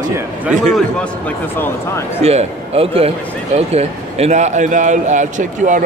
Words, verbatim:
Yeah, I literally bust like this all the time. So yeah. Okay. Okay. And I and I I check you out